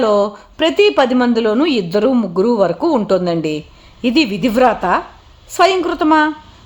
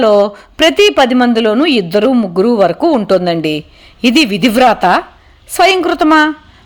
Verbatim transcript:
లో ప్రతి పది మందిలోనూ ఇద్దరు ముగ్గురు వరకు ఉంటుందండి. ఇది విధివ్రాత, స్వయంకృతమా?